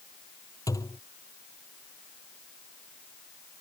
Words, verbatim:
(no speech)